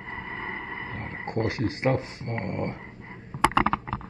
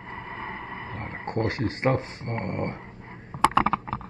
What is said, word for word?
A lot of caution stuff. Uh,